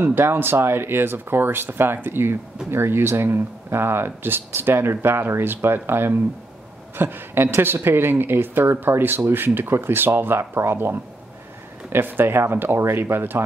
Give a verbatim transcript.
Downside is, of course, the fact that you are using uh, just standard batteries, but I am anticipating a third-party solution to quickly solve that problem, if they haven't already by the time